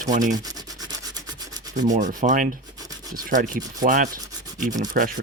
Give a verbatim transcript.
twenty, be more refined. Just try to keep it flat, even a pressure